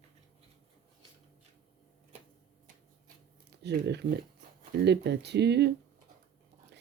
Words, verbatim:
Je vais remettre les peintures.